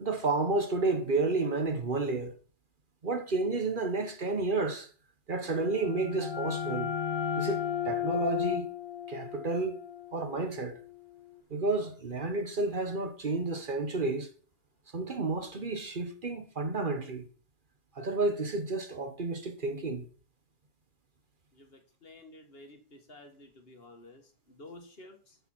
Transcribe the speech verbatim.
The farmers today barely manage one layer. What changes in the next ten years that suddenly make this possible? Is it technology, capital, or mindset? Because land itself has not changed the centuries, something must be shifting fundamentally. Otherwise, this is just optimistic thinking. You've explained it very precisely, to be honest. Those shifts